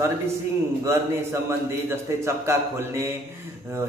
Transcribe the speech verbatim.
servicing गर्ने सम्बन्धी जस्तै चक्का खोल्ने